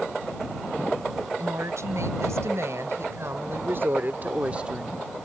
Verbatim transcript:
In order to meet this demand, he commonly resorted to oystering.